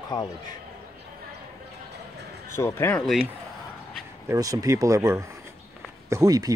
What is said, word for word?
college. So apparently there were some people that were the Hui people.